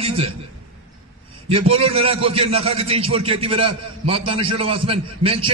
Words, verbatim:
Եվ բոլոր նրանք, ովքեր նախագծի ինչ-որ կետի վրա մատնանշելով ասում են, մենք